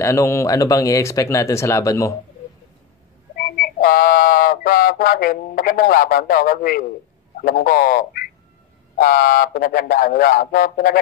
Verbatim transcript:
Anong ano bang i-expect natin sa laban mo? Uh, sa, sa akin, magandang laban to kasi alam ko uh, pinagandaan nila. So, pinagandaan